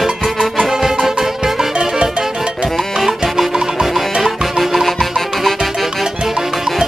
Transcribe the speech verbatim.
(no speech)